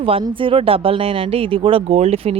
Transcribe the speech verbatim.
One zero double nine అండి. ఇది కూడా గోల్డ్ ఫినిష్